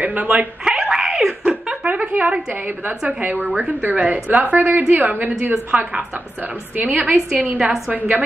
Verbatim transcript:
And I'm like, Haley! Kind of a chaotic day, but that's okay. We're working through it. Without further ado, I'm gonna do this podcast episode. I'm standing at my standing desk so I can get my